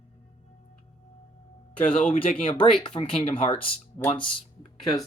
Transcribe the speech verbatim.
Because I will be taking a break from Kingdom Hearts once, because